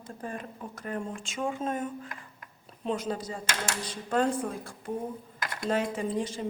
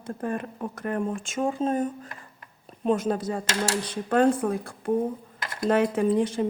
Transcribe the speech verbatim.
Тепер окремо чорною можна взяти менший пензлик по найтемнішим